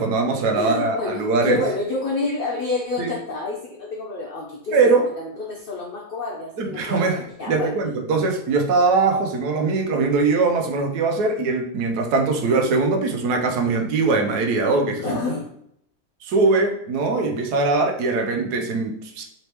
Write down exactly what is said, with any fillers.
cuando vamos a Qué nadar a, a bueno, qué bueno. lugares. Yo con él habría quedado Sí, encantada, ahí sí que no tengo problema. Aunque qué sé yo, los pero grandotes son los más cobardes, así que no Pero puedo. me- Ya, ya te bueno. cuento. Entonces, yo estaba abajo, haciendo los micros, viendo el guión, más o menos lo que iba a hacer, y él, mientras tanto, subió al segundo piso. Es una casa muy antigua de madera y de adobe, que se- Ya. sube, ¿no? Y empieza a grabar, y de repente se,